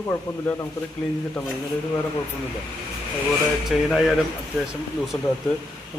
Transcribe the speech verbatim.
കുഴപ്പമൊന്നുമില്ല, നമുക്കത് ക്ലീൻ ചെയ്തിട്ടാൽ മതി. ഇതിലൊരു വേറെ കുഴപ്പമൊന്നുമില്ല. അതുപോലെ ചെയിനായാലും അത്യാവശ്യം ലൂസുണ്ട്. അകത്ത്